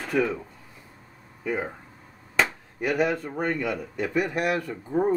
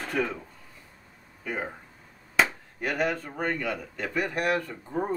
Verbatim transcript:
Two. Here. It has a ring on it. If it has a groove,